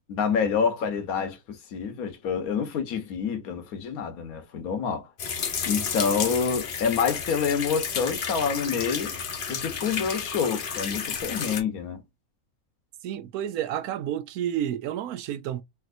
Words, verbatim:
na melhor qualidade possível. Tipo, eu eu não fui de V I P, eu não fui de nada, né, fui normal. Então, é mais pela emoção de estar lá no meio do que por ver o show, é muito perrengue, né. Sim, pois é, acabou que eu não achei tão